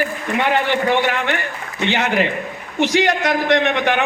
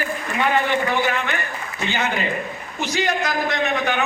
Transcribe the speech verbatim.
तुम्हारा जो प्रोग्राम है याद रहे। उसी तर्ज पे मैं बता रहा हूँ।